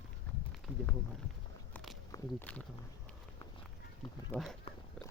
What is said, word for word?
কি দেখো ভাই, এডিট করা কি করবা।